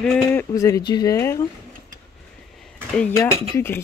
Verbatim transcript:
bleu, vous avez du vert et il y a du gris.